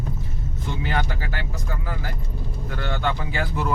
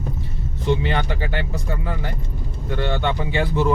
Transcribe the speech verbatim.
So मी आता काय timepass करणार नाही, तर आता आपण गॅस भरू.